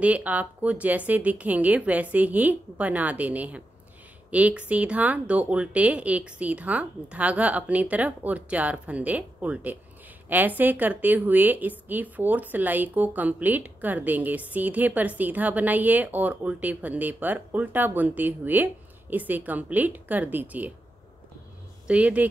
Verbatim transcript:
ये आपको जैसे दिखेंगे वैसे ही बना देने हैं। एक सीधा, दो उल्टे, एक सीधा, धागा अपनी तरफ और चार फंदे उल्टे। ऐसे करते हुए इसकी फोर्थ सिलाई को कंप्लीट कर देंगे। सीधे पर सीधा बनाइए और उल्टे फंदे पर उल्टा बुनते हुए इसे कंप्लीट कर दीजिए। तो ये देखिए